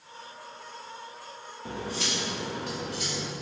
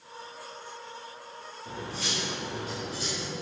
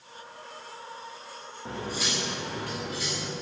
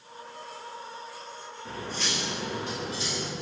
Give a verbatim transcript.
(no speech)